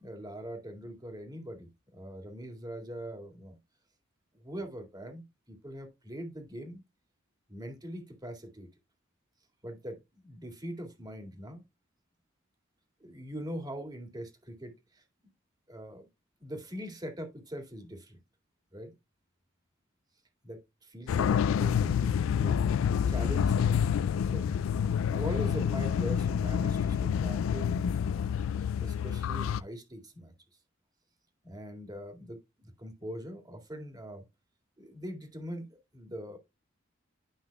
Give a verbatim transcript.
uh, Lara, Tendulkar, anybody, uh, Ramesh Raja, uh, whoever, man, people have played the game mentally capacitated. But that defeat of mind, now, you know how in Test cricket, uh, the field setup itself is different, right? That field setup is challenging. I've always admired players who manage to stay calm, especially in high stakes matches. And uh, the, the composure often uh, they determine the